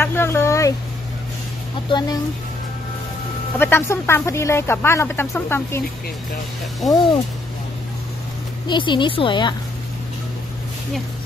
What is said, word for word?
เลือกเลยเอาตัวหนึ่งเอาไปตำส้มตำพอดีเลยกลับบ้านเราไปตำส้มตำกินโอ้นี่สีนี้สวยอ่ะเนี่ย